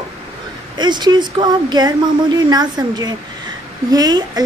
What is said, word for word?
इस चीज़ को आप गैर मामूली ना समझें। ये